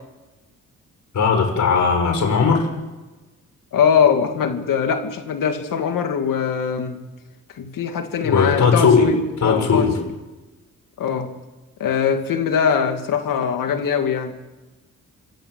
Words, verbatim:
اه ده بتاع عصام عمر. اه واحمد، لا مش احمد داش، عصام عمر، وكان في حد تاني معاه، وطه طه دسوقي دسوقي. طه اه طه دسوقي. دسوقي. اه. آه، الفيلم ده الصراحة عجبني أوي يعني.